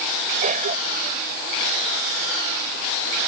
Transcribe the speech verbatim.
(no speech)